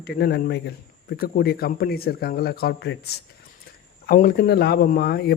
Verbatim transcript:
என்ன நன்மைகள்? விற்கக்கூடிய கம்பெனிஸ் இருக்காங்களா, கார்ப்பரேட்ஸ், அவங்களுக்கு என்ன லாபமா?